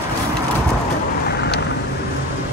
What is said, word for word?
(no speech)